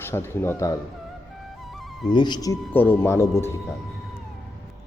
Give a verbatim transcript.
স্বাধীনতার নিশ্চিত করো মানবাধিকার।